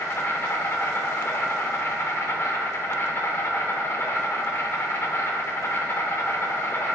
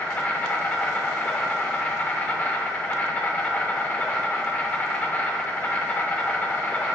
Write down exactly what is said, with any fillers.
(no speech)